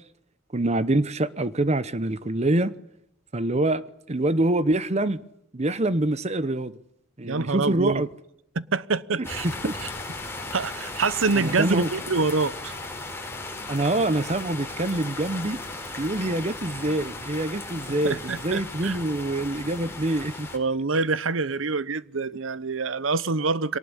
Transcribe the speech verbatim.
كنا قاعدين في شقة وكده عشان الكلية، فاللي هو الواد وهو بيحلم بيحلم بمسائل رياضة، يا يعني شوف نهار ابيض. الرعب. حاسس ان انا الجذر سامعه بيجري وراه. انا اه انا سامعه بيتكلم جنبي، بيقول هي جت ازاي هي جت ازاي ازاي اتنين والاجابة اتنين. والله دي حاجة غريبة جدا، يعني انا اصلا برضو